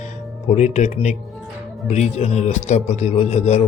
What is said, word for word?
polytechnic bridge અને રસ્તા પરથી રોજ હજારો